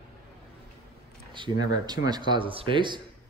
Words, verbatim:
So you never have too much closet space.